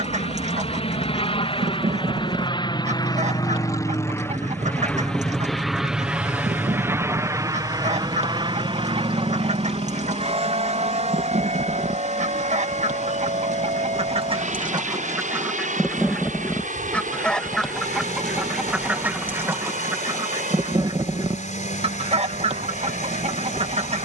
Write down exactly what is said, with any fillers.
(no speech)